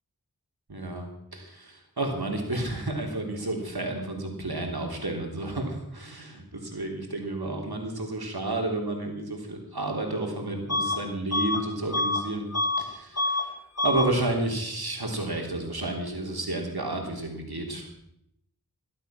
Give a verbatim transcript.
Ja. Ach Mann, ich bin einfach nicht so 'n Fan von so Plänen aufstellen und so. Deswegen, ich denke mir immer auch: „Mann, ist doch so schade, wenn man irgendwie so viel Arbeit darauf verwenden muss, sein Leben so zu organisieren.“ Aber wahrscheinlich hast du recht, also wahrscheinlich ist es die einzige Art, wie's irgendwie geht.